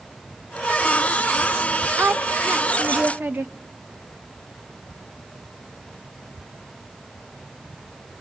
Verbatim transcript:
Ay, video saja.